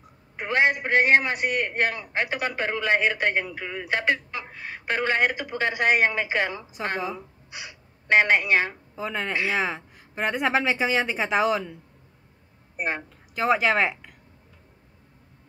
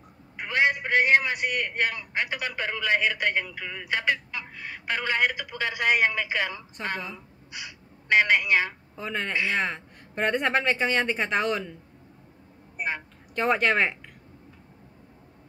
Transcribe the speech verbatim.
Dua sebenarnya masih yang itu kan baru lahir tuh yang dulu. Tapi baru lahir tuh bukan saya yang megang. Siapa? Um, neneknya. Oh neneknya. Berarti sampai megang yang tiga tahun. Ya. Cowok cewek?